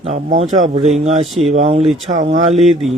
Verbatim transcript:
Now, Mount Abringa, she only Changali, the